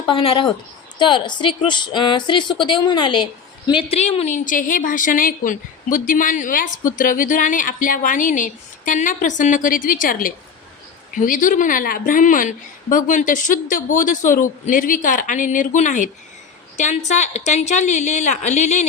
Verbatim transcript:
पाहणार आहोत. तर श्रीकृष्ण श्री सुखदेव म्हणाले, मैत्रेय मुनींचे हे भाषण ऐकून बुद्धिमान व्यासपुत्र विदुराने आपल्या वाणीने त्यांना प्रसन्न करीत विचारले. विदुर म्हणाला, ब्राह्मण भगवंत शुद्ध बोध स्वरूप निर्विकार आणि निर्गुण आहेत. त्यांचा त्यांच्या लीलेला लीलेने